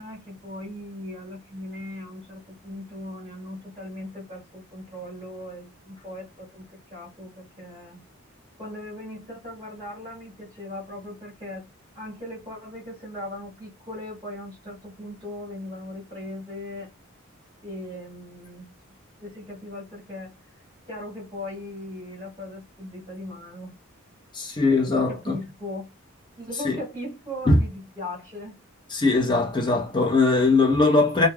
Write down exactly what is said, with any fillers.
Ah, che poi alla fine a un certo punto ne hanno totalmente perso il controllo e un po' è stato un peccato perché quando avevo iniziato a guardarla mi piaceva proprio perché anche le cose che sembravano piccole poi a un certo punto venivano riprese e, e si capiva il perché. Chiaro che poi la cosa è sfuggita di mano, Sì, quindi esatto. capisco, lo Sì. capisco, mi dispiace. Sì, esatto, esatto. Eh, lo, lo- lo apprezzo